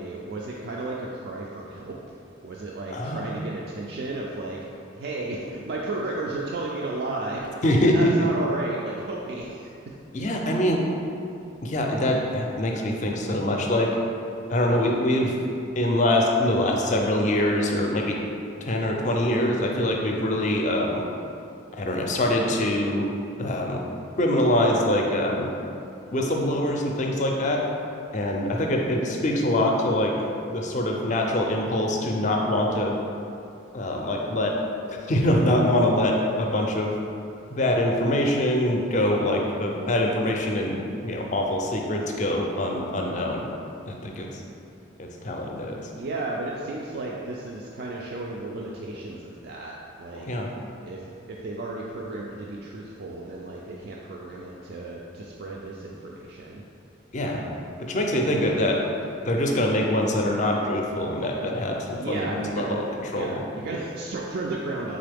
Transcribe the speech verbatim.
Was it kind of like a cry for help? Was it like uh, trying to get attention of like, hey, my programmers are telling me to lie. That's not all right. Like, help me. Yeah, I mean, yeah, that makes me think so much. Like, I don't know, we, we've in last in the last several years, or maybe ten or twenty years, I feel like we've really, um, I don't know, started to um, criminalize like uh, whistleblowers and things like that. And I think it, it speaks a lot to like the sort of natural impulse to not want to uh, like let, you know, not want to let a bunch of bad information go, like the bad information and, you know, awful secrets go un, unknown. I think it's it's telling that it's... Yeah, but it seems like this is kind of showing the limitations of that. Like, yeah. if, if they've already programmed it to be truthful, then like they can't program it to, to spread disinformation. Yeah, which makes me think that, that they're just going to make ones that are not truthful and that, that have some fundamental yeah. control. You're going to start from the ground up.